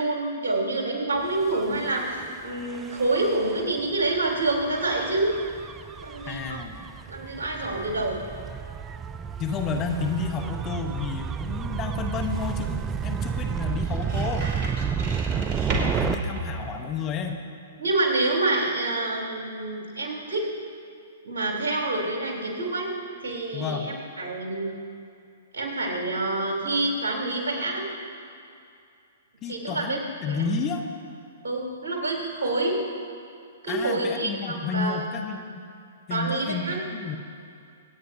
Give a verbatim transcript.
môn kiểu như đánh bóng, đánh thủ hay là khối thủ cái gì những cái đấy mà trường đã dạy chứ. À. Ai giỏi từ đầu. Chứ không là đang tính đi học ô tô vì cũng đang phân vân thôi chứ em chưa quyết định là đi học ô tô. Đi tham khảo hỏi mọi người ấy. Nhưng mà nếu mà uh, em thích mà theo được cái ngành kiến trúc ấy thì vâng. em phải em phải uh, thi toán lý vẽ. Thi toán lý á? Ừ, nó là cái khối cái à, khối vẽ hình hộp các cái toán lý vẽ.